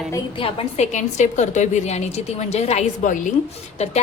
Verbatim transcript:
आता इथे आपण सेकंड स्टेप करतोय बिर्याणीची, ती म्हणजे राईस बॉइलिंग. तर त्या